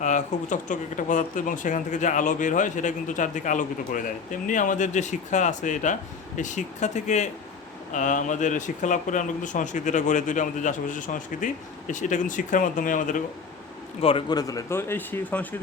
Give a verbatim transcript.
খুব চকচকে একটা পদার্থ এবং সেখান থেকে যে আলো বের হয় সেটা কিন্তু চারদিকে আলোকিত করে দেয়। তেমনি আমাদের যে শিক্ষা আছে এটা, এই শিক্ষা থেকে আমাদের শিক্ষা লাভ করে আমরা কিন্তু সংস্কৃতিটা গড়ে তুলি। আমাদের যে আশেপাশের সংস্কৃতি এটা কিন্তু শিক্ষার মাধ্যমে আমাদের গড়ে গড়ে তোলে। তো এই সংস্কৃতি